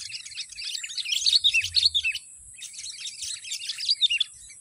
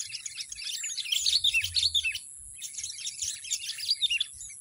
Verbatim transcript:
(no speech)